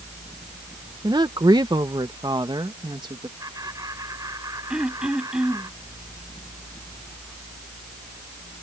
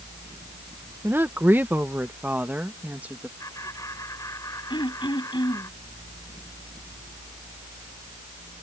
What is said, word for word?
"Do not grieve over it, father," answered the